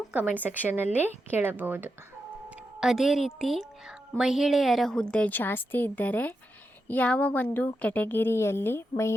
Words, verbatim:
Comment ಸೆಕ್ಷನ್ನಲ್ಲಿ ಕೇಳಬಹುದು. ಅದೇ ರೀತಿ ಮಹಿಳೆಯರ ಹುದ್ದೆ ಜಾಸ್ತಿ ಇದ್ದರೆ ಯಾವ ಒಂದು ಕ್ಯಾಟಗಿರಿಯಲ್ಲಿ ಮಹಿ